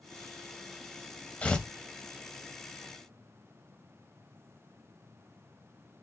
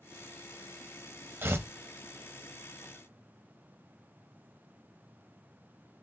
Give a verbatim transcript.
(no speech)